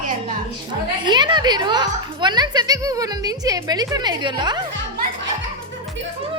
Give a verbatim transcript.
ಏನೋ ಬೀರು ಒಂದೊಂದ್ ಸತಿಗೂ ಒಂದೊಂದ್ ಇಂಚೆ ಬೆಳಿತಾನೆ ಇದೆಯಲ್ಲ.